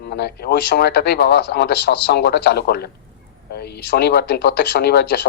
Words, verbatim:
মানে ওই সময়টাতেই বাবা আমাদের সৎসঙ্গটা চালু করলেন। এই শনিবার দিন, প্রত্যেক শনিবার যে